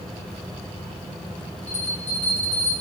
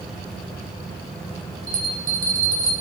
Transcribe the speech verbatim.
(no speech)